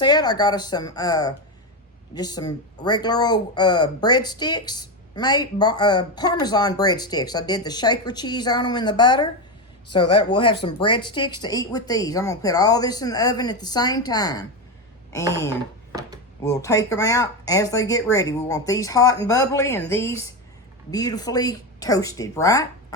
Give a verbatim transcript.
said, I got us some, uh, just some regular old uh, breadsticks, made uh, Parmesan breadsticks. I did the shaker cheese on them in the butter, so that we'll have some breadsticks to eat with these. I'm gonna put all this in the oven at the same time, and we'll take them out as they get ready. We want these hot and bubbly and these beautifully toasted, right?